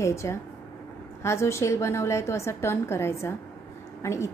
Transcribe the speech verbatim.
घ्यायच्या. हा जो शेल बनवला आहे तो असा टर्न करायचा आणि